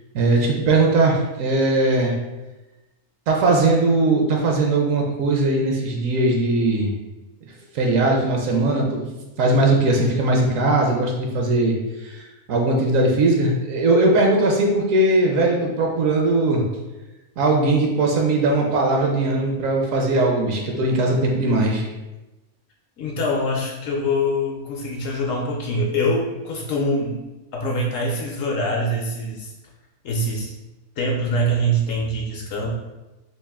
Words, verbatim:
É, deixa eu te perguntar, é, tá fazendo, tá fazendo alguma coisa aí nesses dias de feriado, final de semana? Tu faz mais o quê? Assim, fica mais em casa, gosta de fazer alguma atividade física? Eu, eu pergunto assim porque, velho, eu tô procurando alguém que possa me dar uma palavra de ânimo para eu fazer algo, bicho, que eu tô em casa tempo demais. Então, eu acho que eu vou conseguir te ajudar um pouquinho. Eu costumo aproveitar esses horários, esses, esses tempos, né, que a gente tem de descanso